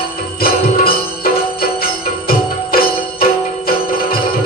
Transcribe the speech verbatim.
(no speech)